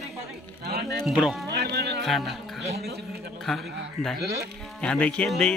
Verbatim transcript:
bro खाना खा खा यहाँ देखिए दे